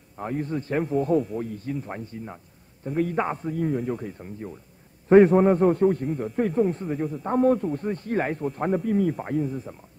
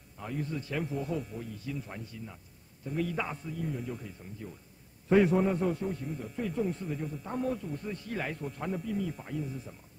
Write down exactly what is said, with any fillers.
啊，于是前佛后佛，以心传心呐、啊，整个一大世因缘就可以成就了。所以说那时候修行者最重视的就是达摩祖师西来所传的秘密法印是什么？